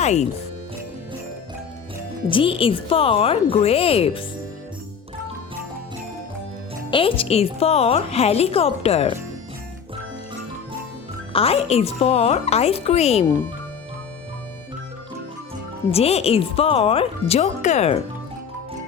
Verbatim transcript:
five. G is for grapes. H is for helicopter. I is for ice cream. J is for joker.